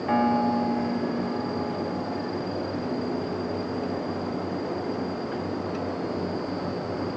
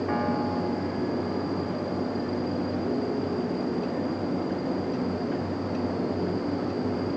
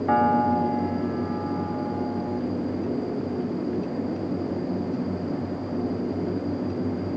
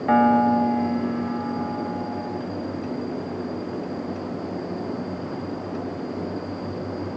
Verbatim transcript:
(no speech)